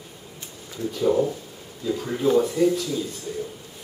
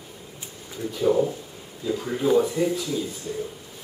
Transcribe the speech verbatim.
그렇죠. 이제 불교가 세 층이 있어요.